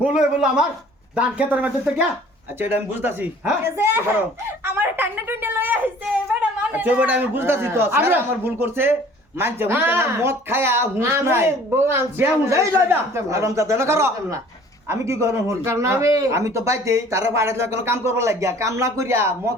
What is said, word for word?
বলো বলো আমার ধান ক্ষেতের মধ্যে থেকে আচ্ছা এটা আমি বুঝতাছি হ্যাঁ আমার টান্না টুন্ডে লইয়া হইছে বেটা মানে আচ্ছা বেটা আমি বুঝতাছি তো স্যার আমার ভুল করছে মানছে বুঝতে না মদ খায়া হুঁশ নাই বিয়া হুঁশাই যাবা আরাম দাদা না করো আমি কি করব হল আমি তো বাইতে তারা বাড়িতে কোনো কাম করব লাগিয়া কাম না করিয়া মদ